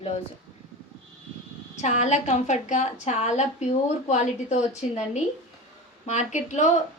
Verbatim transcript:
Blouse చాలా కంఫర్ట్గా చాలా ప్యూర్ క్వాలిటీతో వచ్చిందండి. మార్కెట్లో